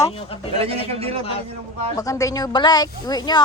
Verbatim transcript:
Maganda nyo balik. Uwi nyo.